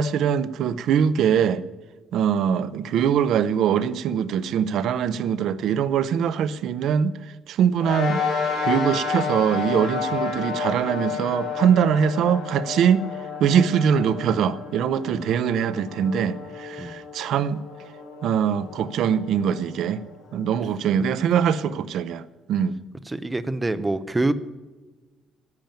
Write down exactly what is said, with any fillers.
사실은 그 교육에 어, 교육을 가지고 어린 친구들, 지금 자라는 친구들한테 이런 걸 생각할 수 있는 충분한 교육을 시켜서 이 어린 친구들이 자라나면서 판단을 해서 같이 의식 수준을 높여서 이런 것들 대응을 해야 될 텐데 음, 참 어, 걱정인 거지 이게. 너무 걱정이야. 내가 생각할수록 걱정이야. 음. 그렇지. 이게 근데 뭐 교육